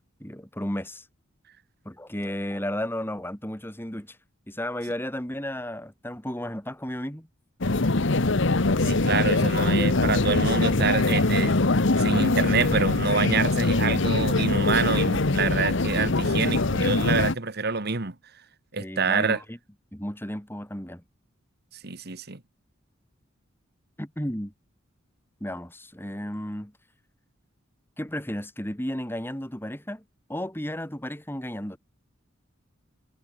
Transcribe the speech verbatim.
y- por un mes, porque la verdad no, no aguanto mucho sin ducha. Quizás me ayudaría también a estar un poco más en paz conmigo mismo. Sí, claro, eso no es para todo el mundo estar este, sin internet, pero no bañarse es algo inhumano y la verdad es que antihigiénico. Yo la verdad que prefiero lo mismo. Y no, Estar, y mucho tiempo también. sí, sí, sí. Veamos. em, ¿qué prefieres? ¿Que te pillen engañando a tu pareja o pillar a tu pareja engañándote?